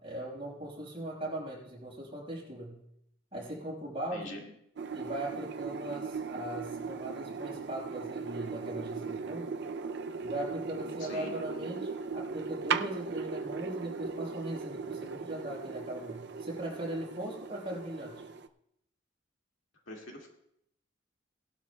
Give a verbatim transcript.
É um, como se fosse um acabamento, assim, como se fosse uma textura. Aí você compra o balde Entendi. e vai aplicando as, as camadas com a espátula assim, de, daquela de silicone. Vai aplicando assim Sim. aleatoriamente, aplica duas ou três lemões e depois passa uma resina que você já dá aquele acabamento. Você prefere ele fosco ou prefere brilhante? Eu prefiro